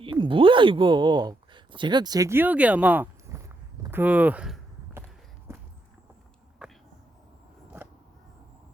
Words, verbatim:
이 뭐야 이거. 제가 제 기억에 아마 그